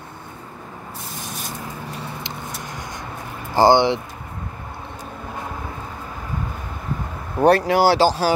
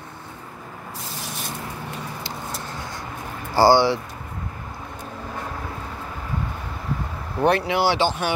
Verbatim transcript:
Uh, right now I don't have